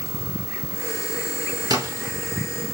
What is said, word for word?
(no speech)